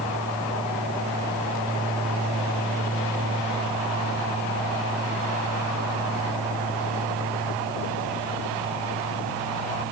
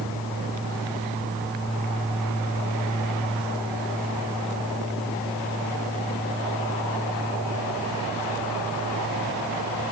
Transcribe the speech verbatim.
(no speech)